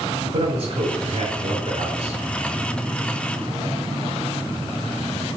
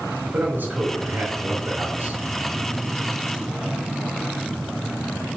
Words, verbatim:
Put on this coat and have to left the house.